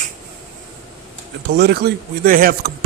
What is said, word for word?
And politically, we they have